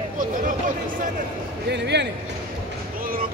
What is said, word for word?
Viene, viene.